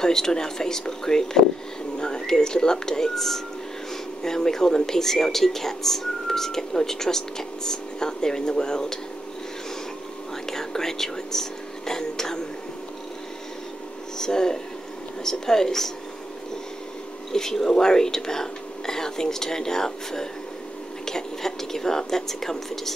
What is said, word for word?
post on our Facebook group and uh, give us little updates. And we call them P C L T cats, Pussycat Lodge Trust cats, out there in the world, like our graduates. And um, so I suppose if you were worried about how things turned out for a cat you've had to give up, that's a comfort to